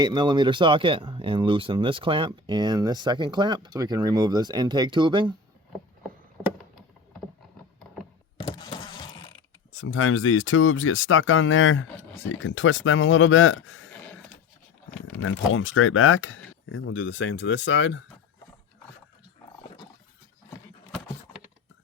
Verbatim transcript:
eight millimeter socket and loosen this clamp and this second clamp so we can remove this intake tubing. Sometimes these tubes get stuck on there, so you can twist them a little bit and then pull them straight back. And we'll do the same to this side.